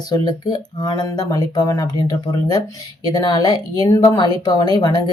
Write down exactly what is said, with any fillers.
சொல்லுக்கு ஆனந்தம் அளிப்பவன் அப்படின்ற பொருளுங்க. இதனால் இன்பம் அளிப்பவனை வணங்கு